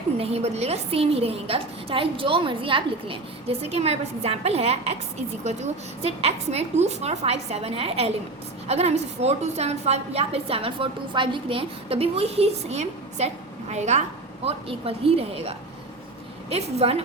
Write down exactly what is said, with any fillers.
नहीं बदलेगा, सेम ही रहेगा, चाहे जो मर्जी आप लिख लें। जैसे कि हमारे पास एग्जांपल है x is equal to set x में टू फोर फाइव सेवन है एलिमेंट्स। अगर हम इसे फोर टू सेवन फाइव या फिर सेवन फोर टू फाइव लिख रहे हैं तभी वही सेम सेट आएगा और इक्वल ही रहेगा। If one